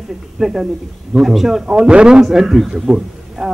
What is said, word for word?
fraternity. No, I'm no. sure all parents and teachers both.